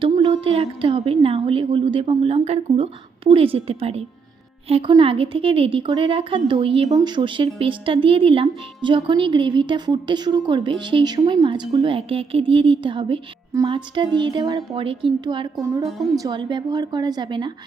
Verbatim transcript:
একদম লোতে রাখতে হবে, না হলে হলুদ এবং লঙ্কার গুঁড়ো পুড়ে যেতে পারে। এখন আগে থেকে রেডি করে রাখা দই এবং সর্ষের পেস্টটা দিয়ে দিলাম। যখনই গ্রেভিটা ফুটতে শুরু করবে সেই সময় মাছগুলো একে একে দিয়ে দিতে হবে। মাছটা দিয়ে দেওয়ার পরে কিন্তু আর কোনো রকম জল ব্যবহার করা যাবে না,